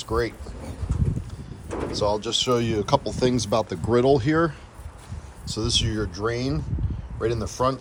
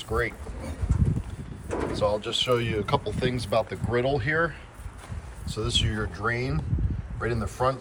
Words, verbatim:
Great. So I'll just show you a couple things about the griddle here. So this is your drain right in the front